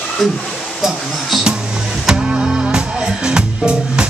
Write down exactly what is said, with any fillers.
Uh, fuck my shit.